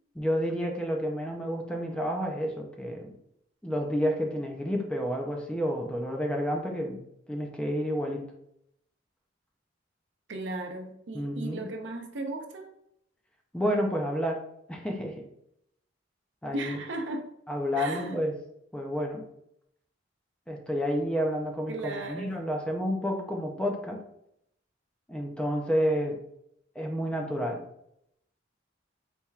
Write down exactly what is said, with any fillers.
Yo diría que lo que menos me gusta en mi trabajo es eso, que los días que tienes gripe o algo así, o dolor de garganta, que tienes que ir igualito. Claro. ¿Y, y lo Ujú. que más te gusta? Bueno, pues hablar. Ahí hablando, pues, pues bueno, estoy ahí hablando con mis Claro. compañeros, lo hacemos un poco como podcast, entonces es muy natural.